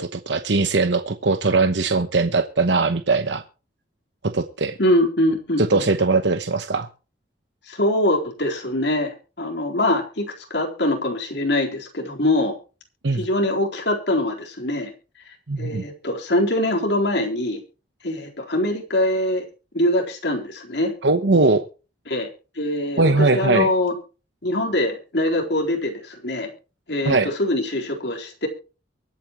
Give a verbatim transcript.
トとか人生のここトランジション点だったなみたいなことってうんうんうちょっん。と教えてもらってたりしますか？そうですね。あの、まあ、いくつかあったのかもしれないですけども、非うん。常に大きかったのはですね、うん。えっと、さんじゅうねんほど前に、えっと、アメリカへ留学したんですね。おおええ、で、はいは私、あいはい。の、日本で大学を出てですね、えっと、はい。すぐに就職をして、